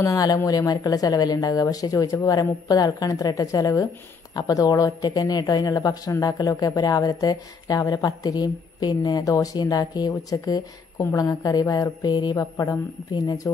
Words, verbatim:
നാലോ മൂലയന്മാർക്കുള്ള ചിലവല്ലേ ഉണ്ടാകുക. പക്ഷെ ചോദിച്ചപ്പോൾ പറയാം മുപ്പത് ആൾക്കാണ് ഇത്ര കേട്ടോ ചിലവ്. അപ്പോൾ അതോളം ഒറ്റയ്ക്ക് തന്നെ കേട്ടോ അതിനുള്ള ഭക്ഷണം ഉണ്ടാക്കലൊക്കെ. അപ്പോൾ രാവിലത്തെ രാവിലെ പത്തിരിയും പിന്നെ ദോശ ഉണ്ടാക്കി, ഉച്ചക്ക് കുമ്പളങ്ങക്കറി, പയറുപ്പേരി, പപ്പടം, പിന്നെ